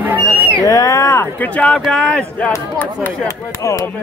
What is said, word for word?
Yeah, good job, guys. Yeah, sportsmanship. Let's go, man.